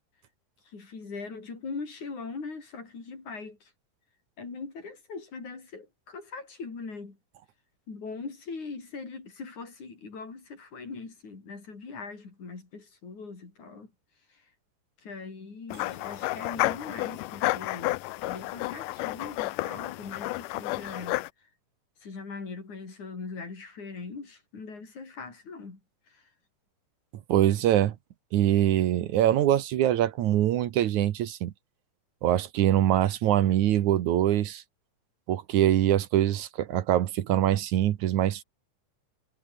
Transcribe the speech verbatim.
que fizeram tipo um mochilão, né? Só que de bike. É bem interessante, mas deve ser cansativo, né? Bom se seria, se fosse igual você foi nesse, nessa viagem, com mais pessoas e tal. Que aí eu acho que é ainda mais, porque é bem cansativo. Por mais que seja, seja maneiro conhecer uns lugares diferentes, não deve ser fácil, não. Pois é. E é, eu não gosto de viajar com muita gente assim. Eu acho que no máximo um amigo ou dois, porque aí as coisas ca- acabam ficando mais simples, mais